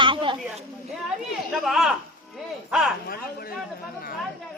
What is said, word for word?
என்னப்பா